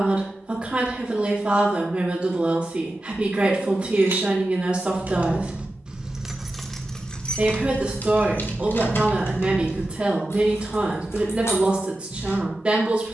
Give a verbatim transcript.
God, our kind Heavenly Father, murmured little Elsie, happy grateful tears shining in her soft eyes. They had heard the story, all that Mama and Mammy could tell, many times, but it never lost its charm. Danville's